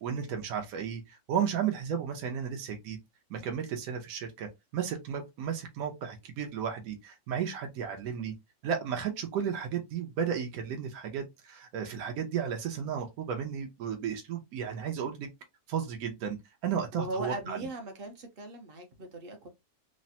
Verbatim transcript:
وإن أنت مش عارفة إيه، وهو مش عامل حسابه مثلًا إن أنا لسه جديد، ما كمّلتش سَنة في الشركة، ماسك م ماسك موقع كبير لوحدي، معيش حد يعلّمني، لأ ما خدش كل الحاجات دي وبدأ يكلّمني في حاجات آآ في الحاجات دي على أساس إنها مطلوبة منّي ب بأسلوب يعني عايز أقول لِك فَظ جدًا، أنا وقتها وهو اتهوّرت عليه. قبليها ما كانش اتكلّم معاك بطريقة